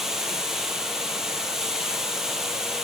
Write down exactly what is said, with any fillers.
(no speech)